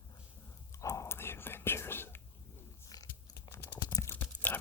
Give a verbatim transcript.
all the adventures that I'm